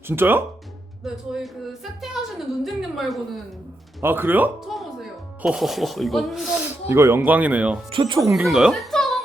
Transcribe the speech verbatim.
진짜요? 네, 저희 그 세팅하시는 눈쟁님 말고는 아 그래요? 처음 오세요. 허허허 이거 완전 처음... 이거 영광이네요. 최초 공개인가요? 최초